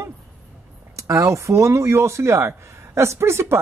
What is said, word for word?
o fono e o auxiliar. As principais